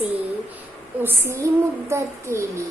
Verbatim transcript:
से उसी मुद्दत के लिए